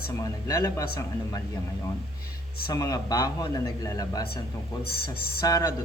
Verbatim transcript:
sa mga naglalabasang anomalya ngayon, sa mga baho na naglalabasan tungkol sa Sara